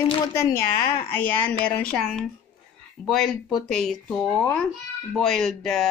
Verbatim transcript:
Limutan niya, ayan, meron siyang boiled potato, boiled uh,